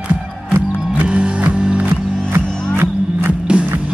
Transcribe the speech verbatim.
(no speech)